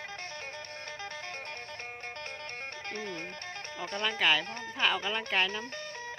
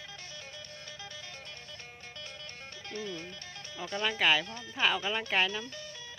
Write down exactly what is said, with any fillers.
อืมออกกำลังกายเพราะถ้าออกกำลังกายน้ำ